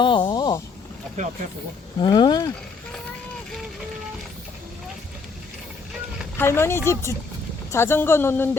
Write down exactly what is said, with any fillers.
어. 앞에 앞에 보고. 응. 할머니 집 주, 자전거 놓는데